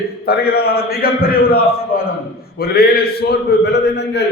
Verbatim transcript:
தருகிறான மிகப்பெரிய ஒரு ஆசீர்வாதம். ஒருவேளை சோர்வு, பலவீனங்கள்